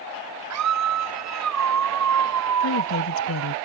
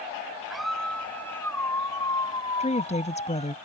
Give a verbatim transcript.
Three of David's brothers